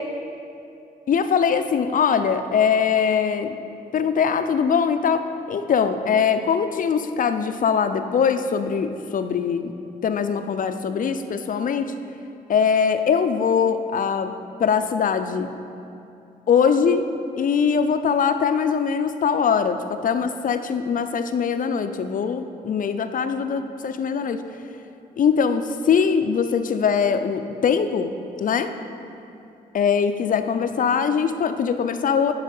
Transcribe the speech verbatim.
E eu falei assim, olha, é... perguntei, ah, tudo bom e tal. Então, é, como tínhamos ficado de falar depois sobre, sobre ter mais uma conversa sobre isso pessoalmente, é, eu vou para a cidade hoje e eu vou estar lá até mais ou menos tal hora, tipo até umas sete, umas sete e meia da noite. Eu vou no meio da tarde, vou até sete e meia da noite. Então, se você tiver o tempo, né, é, e quiser conversar, a gente podia conversar hoje.